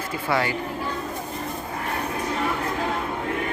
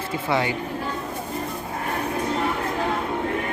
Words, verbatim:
fifty-five.